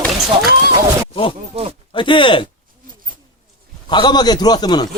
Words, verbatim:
화이팅! 과감하게 들어왔으면은.